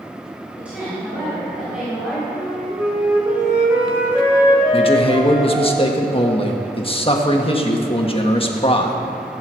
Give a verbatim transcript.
Major Hayward was mistaken only in suffering his youthful and generous pride.